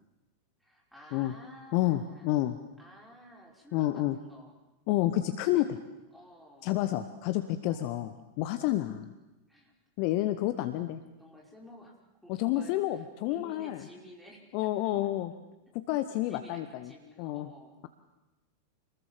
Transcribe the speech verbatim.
어, 어, 아, 어, 아, 어, 술록 어, 같은 거. 어, 그치, 큰 애들. 어, 잡아서, 가족 베껴서, 뭐 하잖아. 근데 얘네는 그것도 안 된대. 정말 쓸모, 어, 정말 정말 쓸모없, 국민의 정말, 짐이네. 어, 어, 어. 국가의 짐이 국민의 맞다니까요. 가짐. 어. 어.